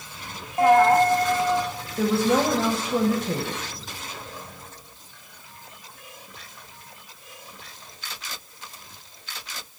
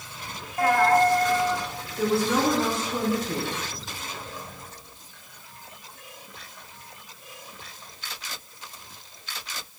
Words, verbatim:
There was no one else to undertake.